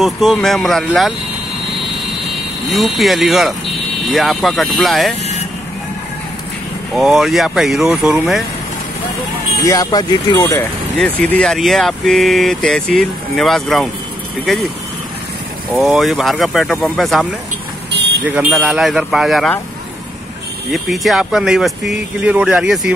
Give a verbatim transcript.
दोस्तों मैं मुरारी लाल, यूपी अलीगढ़, ये आपका कटपला है और ये आपका हीरो शोरूम है। ये आपका जीटी रोड है, ये सीधी जा रही है आपकी तहसील निवास ग्राउंड, ठीक है जी। और ये बाहर का पेट्रोल पंप है सामने, ये गंदा नाला इधर पाया जा रहा है। ये पीछे आपका नई बस्ती के लिए रोड जा रही है।